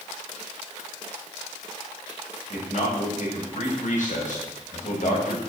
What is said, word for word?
If not, we'll take a brief recess until Doctor